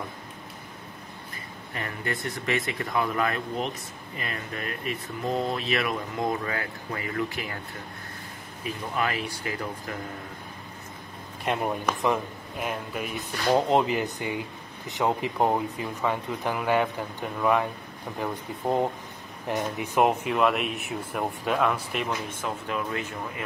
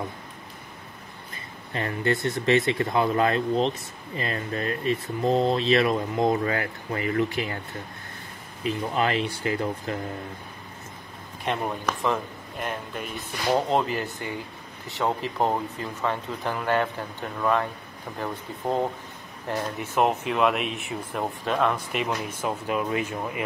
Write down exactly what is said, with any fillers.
And this is basically how the light works, and uh, it's more yellow and more red when you're looking at uh, in your eye instead of the camera in the front. And uh, it's more obviously to show people if you're trying to turn left and turn right compared with before. And they solve a few other issues of the unstableness of the original